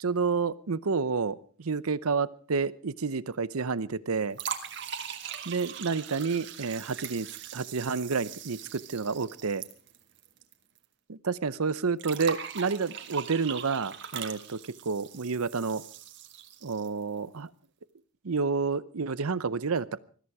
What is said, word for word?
ちょうど向こう日付変わっていちじとかいちじはんに出て、で成田に、えー、はちじはちじはんぐらいに着くっていうのが多くて、確かにそうするとで成田を出るのが、えー、と結構もう夕方のおよよじはんかごじぐらいだった